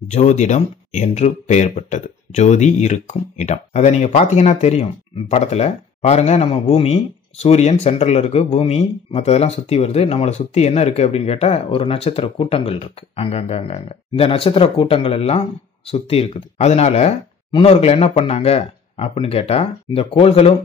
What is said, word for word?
ஜோதிடம் என்று பெயர் பெற்றது. ஜோதி இருக்கும் இடம். அதை நீங்க பாத்தீங்கன்னா தெரியும் படத்துல. பாருங்க, நம்ம பூமி, சூரியன் சென்ட்ரல்ல இருக்கு, பூமி மற்றதெல்லாம் சுத்தி வருது. நம்மளை சுத்தி என்ன இருக்கு அப்படின்னு கேட்டா ஒரு நட்சத்திர கூட்டங்கள் இருக்கு அங்கங்க அங்கங்க. இந்த நட்சத்திர கூட்டங்கள் எல்லாம் சுத்தி இருக்குது. அதனால முன்னோர்கள் என்ன பண்ணாங்க அப்படின்னு கேட்டா, இந்த கோள்களும்